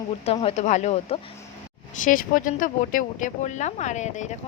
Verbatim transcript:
ঘুরতাম হয়তো ভালো হতো। শেষ পর্যন্ত বোটে উঠে পড়লাম। আর এই দেখো